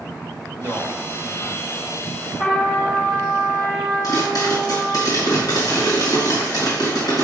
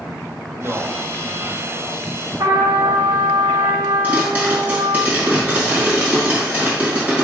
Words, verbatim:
No.